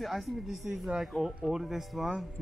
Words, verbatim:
I think this is like oldest one.